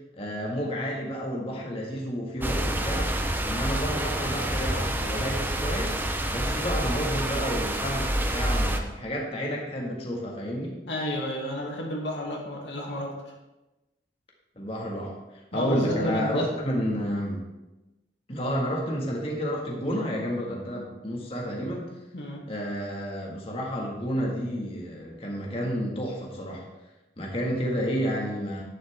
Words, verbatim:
آآ موج عالي بقى والبحر لذيذ وفيه وقت وبتاع، إنما البحر شوية، بس بقى الموج بقى والبتاع يعني حاجات عينك تحب تشوفها فاهمني؟ أيوه، أيوه، أنا باحب البحر الأحمر الأحمر أكتر. البحر الأحمر، آه، هاقول لك بس كمان أنا رُحت من آه، أنا رُحت من سنتين كده رُحت الجونة، هي جنب الغردقة بنُص ساعة تقريبًا. إمم. آآ بصراحة الجونة دي كان مكان تحفة بصراحة، مكان كده إيه يعني ما